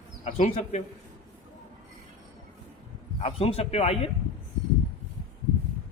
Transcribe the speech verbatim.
आप सूंघ सकते हो, आप सूंघ सकते हो, आइए।